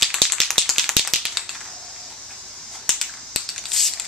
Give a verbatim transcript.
(no speech)